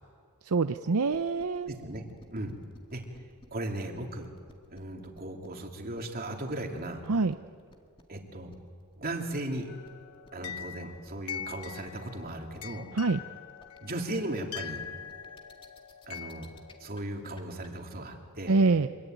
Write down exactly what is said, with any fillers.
そうですね。ですよね。うん。で、これね、僕、うーんと高校卒業した後ぐらいかな。はい。えっと、男性に、あの、当然そういう顔をされたこともあるけど、はい。女性にもやっぱり、あの、そういう顔をされたことがあって、ええ。